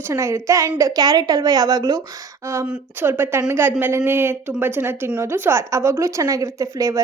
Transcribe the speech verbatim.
ಚೆನ್ನಾಗಿರುತ್ತೆ. And carrot halwa ಯಾವಾಗಲೂ ಸ್ವಲ್ಪ ತಣ್ಣಗಾದ್ಮೇಲೆ ತುಂಬ ಜನ ತಿನ್ನೋದು. ಸೊ ಅದು ಆವಾಗಲೂ ಚೆನ್ನಾಗಿರುತ್ತೆ ಫ್ಲೇವರ್.